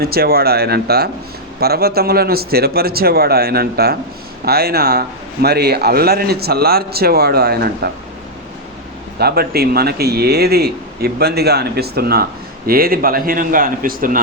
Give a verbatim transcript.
ఇచ్చేవాడు ఆయనంట, పర్వతములను స్థిరపరిచేవాడు ఆయనంట, ఆయన మరి అల్లరిని చల్లార్చేవాడు ఆయనంట. కాబట్టి మనకి ఏది ఇబ్బందిగా అనిపిస్తున్నా, ఏది బలహీనంగా అనిపిస్తున్నా